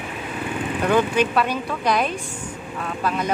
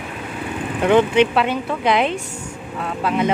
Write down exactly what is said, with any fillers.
Road trip pa rin to guys. Uh, pangalawa